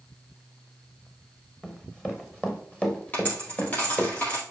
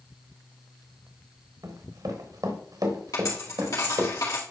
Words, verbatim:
(no speech)